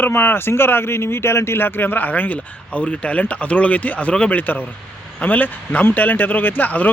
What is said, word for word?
ಮಾ ಸಿಂಗರ್ ಆಗ್ರಿ ನೀವು ಈ ಟ್ಯಾಲೆಂಟ್ ಇಲ್ಲಿ ಹಾಕ್ರಿ ಅಂದ್ರೆ ಆಗಂಗಿಲ್ಲ. ಅವ್ರಿಗೆ ಟ್ಯಾಲೆಂಟ್ ಅದ್ರೊಳಗೈತಿ, ಅದ್ರೊಳಗೆ ಬೆಳಿತಾರೆ ಅವರು. ಆಮೇಲೆ ನಮ್ಮ ಟ್ಯಾಲೆಂಟ್ ಎದ್ರೊಳಗೈತಿಲ್ಲ ಅದ್ರೊಳಗೆ